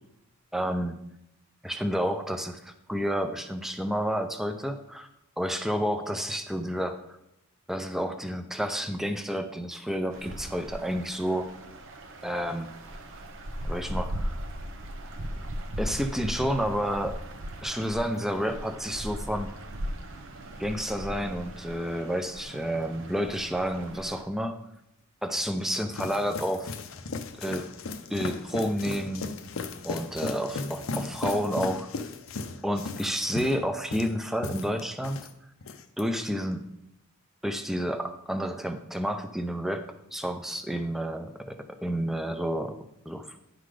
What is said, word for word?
Ähm, Ich finde auch, dass es früher bestimmt schlimmer war als heute. Aber ich glaube auch, dass sich so dieser, dass es auch diesen klassischen Gangster-Rap, den es früher gab, gibt es heute eigentlich so, ähm, sag ich mal, es gibt ihn schon, aber ich würde sagen, dieser Rap hat sich so von Gangster sein und, äh, weiß nicht, ähm, Leute schlagen und was auch immer, hat sich so ein bisschen verlagert auf äh, äh, Drogen nehmen und äh, auf, auf, auf Frauen auch. Und ich sehe auf jeden Fall in Deutschland durch diesen, durch diese andere The Thematik, die in den Rap-Songs eben, äh, eben äh, so, so